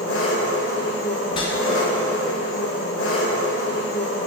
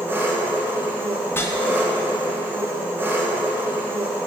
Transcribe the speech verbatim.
(no speech)